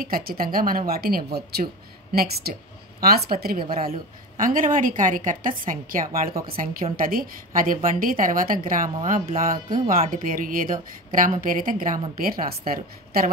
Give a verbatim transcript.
ఖచ్చితంగా మనం వాటిని ఇవ్వచ్చు. నెక్స్ట్ ఆసుపత్రి వివరాలు, అంగన్వాడీ కార్యకర్త సంఖ్య, వాళ్ళకు ఒక సంఖ్య ఉంటుంది, అది ఇవ్వండి. తర్వాత గ్రామమా బ్లాక్ వార్డు పేరు, ఏదో గ్రామం పేరు అయితే గ్రామం పేరు రాస్తారు. తర్వాత